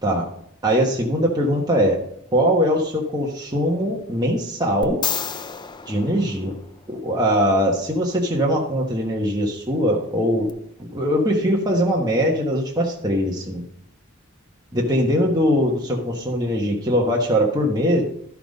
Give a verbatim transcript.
Tá. Aí a segunda pergunta é: qual é o seu consumo mensal de energia? Ah, se você tiver uma conta de energia sua, ou eu prefiro fazer uma média das últimas três, assim. Dependendo do, do seu consumo de energia em quilowatt-hora por mês,